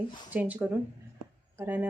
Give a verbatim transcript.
change करून, कारण